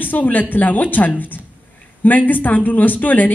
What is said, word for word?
ሰው ሁለት ላሞች አሉት መንግስት አንዱን ወስዶ ለኔ